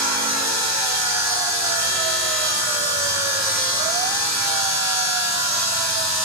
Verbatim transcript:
(no speech)